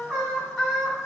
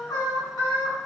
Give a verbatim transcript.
(no speech)